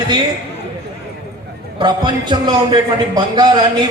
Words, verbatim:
ప్రపంచంలో ఉండేటువంటి బంగారాన్ని